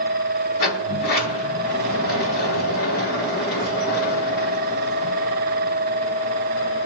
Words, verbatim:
(no speech)